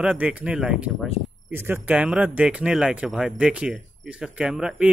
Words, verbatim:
Camera देखने लायक है भाई, इसका कैमरा देखने लायक है भाई। देखिए इसका कैमरा